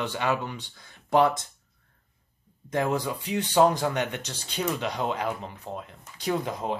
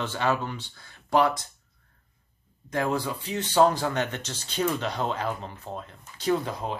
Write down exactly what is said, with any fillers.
those albums, but there was a few songs on there that just killed the whole album for him. Killed the whole